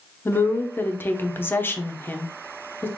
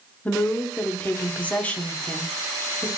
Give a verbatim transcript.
The mood that had taken possession of him was